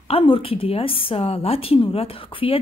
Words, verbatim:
ამ ორქიდეას ლათინურად ჰქვია